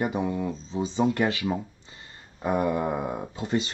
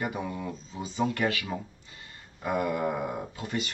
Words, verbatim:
dans vos engagements euh, professionnels.